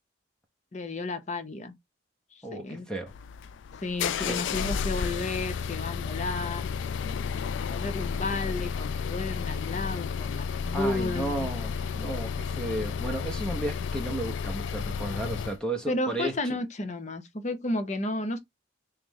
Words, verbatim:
Le dio la pálida. Oh, qué Sí, feo. sí, así que nos tuvimos que volver, llegó a volar, ponerle un balde con duerme al lado por las Ay, dudas. no, no, qué feo. Bueno, esos son viajes que no me gusta mucho recordar, o sea, todo eso Pero por fue ahí es esa chi- noche nomás, fue como que no, no,